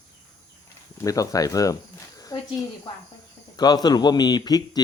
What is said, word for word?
ไม่ต้องใส่เพิ่มก็จีดีกว่าก็สรุปว่ามีพริกจี